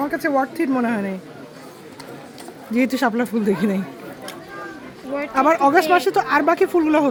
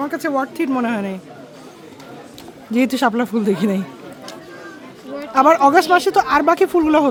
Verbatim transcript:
আমার কাছে worth it মনে হয় নাই, যেহেতু শাপলা ফুল দেখি নাই। আবার অগাস্ট মাসে তো আর বাকি ফুলগুলো